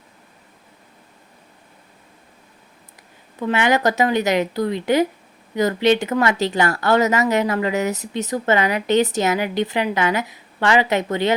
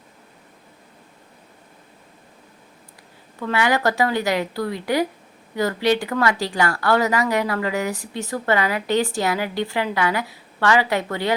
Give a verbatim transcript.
இப்போ மேலே கொத்தமல்லி தழை தூவிட்டு இது ஒரு பிளேட்டுக்கு மாற்றிக்கலாம். அவ்வளோதாங்க, நம்மளோட ரெசிபி சூப்பரான டேஸ்டியான டிஃப்ரெண்ட்டான வாழைக்காய் பொரியல்